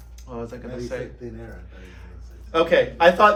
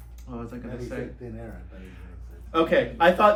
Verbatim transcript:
What was I going to say? Thin air. I thought you were going to say. Okay, I thought